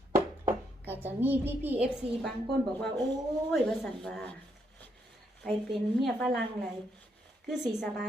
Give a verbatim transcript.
ก็จะมีพี่พี่เอฟซีบางคนบอกว่าโอ้ยว่าสันว่าไปเป็นเมียฝรั่งเลยคือสีสบาย